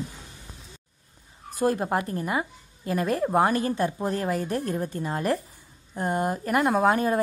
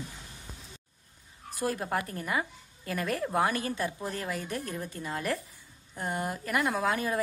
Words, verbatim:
So இப்போ பார்த்தீங்கன்னா, எனவே வாணியின் தற்போதைய வயது இருபத்தி நாலு. ஏன்னா நம்ம வாணியோட